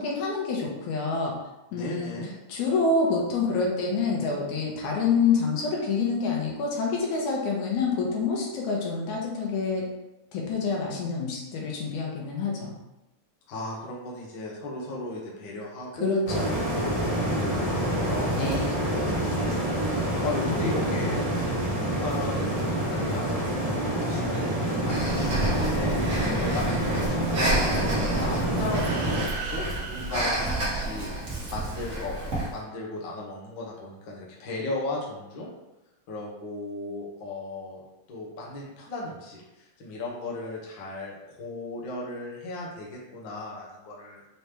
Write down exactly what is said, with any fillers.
하는 게 좋고요. 음 네네. 주로 보통 그럴 때는 이제 어디 다른 장소를 빌리는 게 아니고 자기 집에서 할 경우에는 보통 호스트가 좀 따뜻하게 데펴줘야 맛있는 음식들을 준비하기는 하죠. 아 그런 거는 이제 서로서로 이제 배려하고 그렇죠. 네. 아 근데 이렇게 뭔가 음식을 만드시는데 내가 다른 사람들도 누군가랑 같이 만들고 만들고 나눠 먹는 거다 보니까 이렇게 배려와 존중 그러고 어 또 만들기 편한 음식 좀 이런 거를 잘 고려를 해야 되겠구나라는 거를